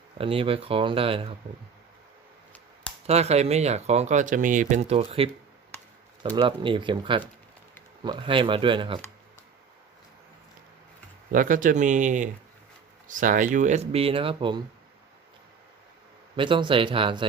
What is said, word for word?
อันนี้ไว้คล้องได้นะครับผมถ้าใครไม่อยากคล้องก็จะมีเป็นตัวคลิปสำหรับหนีบเข็มขัดมาให้มาด้วยนะครับแล้วก็จะมีสาย ยู เอส บี นะครับผมไม่ต้องใส่ฐานใส่